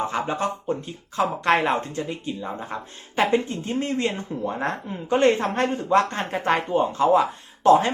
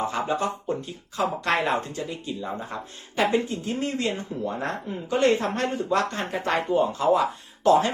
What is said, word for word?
ครับแล้วก็คนที่เข้ามาใกล้เราถึงจะได้กลิ่นเรานะครับแต่เป็นกลิ่นที่ไม่เวียนหัวนะอืมก็เลยทำให้รู้สึกว่าการกระจายตัวของเขาอ่ะต่อให้